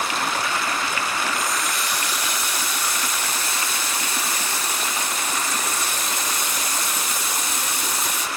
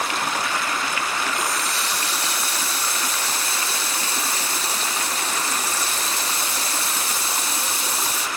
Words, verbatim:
(no speech)